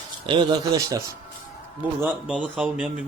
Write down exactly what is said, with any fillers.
Evet arkadaşlar, burada balık almayan bir